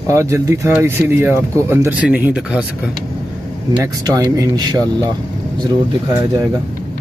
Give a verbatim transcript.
आज जल्दी था इसीलिए आपको अंदर से नहीं दिखा सका। नेक्स्ट टाइम इंशाल्लाह ज़रूर दिखाया जाएगा।